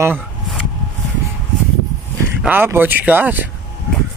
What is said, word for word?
A počkat.